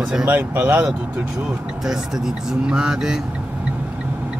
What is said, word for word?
Non sei mai impalata tutto il giorno. Teste di zoomate.